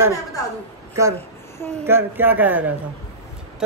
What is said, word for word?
मैं बता दूं। कर कर क्या कहेगा था?